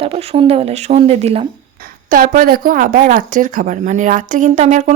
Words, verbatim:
তারপর সন্ধ্যাবেলায় সন্ধে দিলাম। তারপর দেখো আবার রাত্রের খাবার, মানে রাত্রে কিন্তু আমি আর